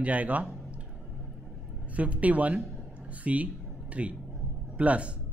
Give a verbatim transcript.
जाएगा fifty one सी three plus